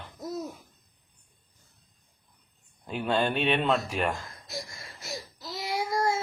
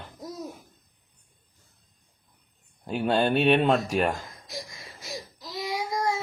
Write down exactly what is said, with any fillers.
ಈಗ ನೀನೇನು ಮಾಡ್ತೀಯ?